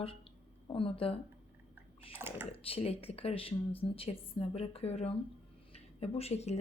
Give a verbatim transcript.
Onu da şöyle çilekli karışımımızın içerisine bırakıyorum. Ve bu şekilde